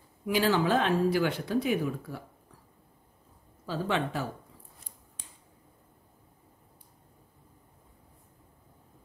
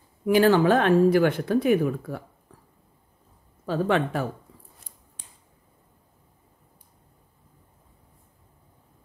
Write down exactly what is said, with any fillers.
ഇങ്ങനെ നമ്മൾ അഞ്ച് വശത്തും ചെയ്ത് കൊടുക്കുക. അപ്പോൾ അത് ബഡാവും.